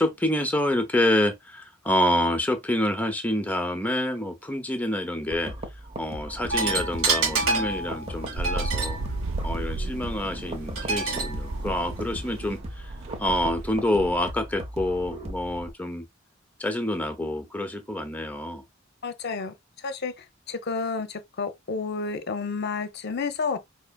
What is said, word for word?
쇼핑해서 이렇게 어 쇼핑을 하신 다음에 뭐 품질이나 이런 게 어 사진이라든가 뭐 설명이랑 좀 달라서 어 이런 실망하신 케이스군요. 그 아 그러시면 좀 어 돈도 아깝겠고 뭐 좀 짜증도 나고 그러실 것 같네요. 맞아요. 사실 지금 제가 올 연말쯤 해서